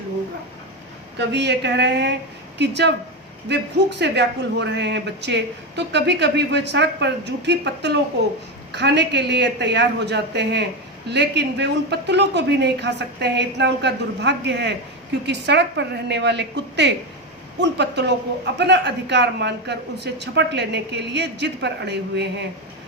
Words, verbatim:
होगा। कवि ये कह रहे हैं कि जब वे भूख से व्याकुल हो रहे हैं बच्चे, तो कभी कभी वे सड़क पर जूठी पत्तलों को खाने के लिए तैयार हो जाते हैं, लेकिन वे उन पत्तलों को भी नहीं खा सकते हैं। इतना उनका दुर्भाग्य है, क्योंकि सड़क पर रहने वाले कुत्ते उन पत्तलों को अपना अधिकार मानकर उनसे झपट लेने के लिए जिद पर अड़े हुए हैं।